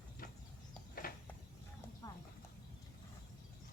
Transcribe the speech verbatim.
ไป